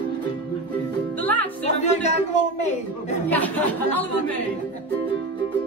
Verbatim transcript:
De laatste. Of jullie gaan gewoon mee? Ja, allemaal mee.